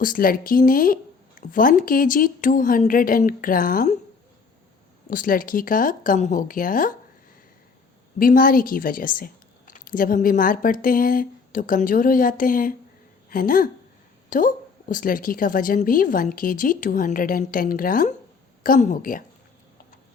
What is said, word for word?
उस लड़की ने वन के जी टू हंड्रेड एंड ग्राम उस लड़की का कम हो गया बीमारी की वजह से। जब हम बीमार पड़ते हैं तो कमज़ोर हो जाते हैं, है ना। तो उस लड़की का वज़न भी वन के जी two hundred and ten gram कम हो गया।